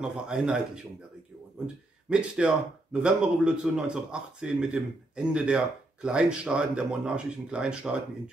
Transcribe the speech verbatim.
einer Vereinheitlichung der Region. Und mit der Novemberrevolution neunzehnhundertachtzehn, mit dem Ende der Kleinstaaten, der monarchischen Kleinstaaten in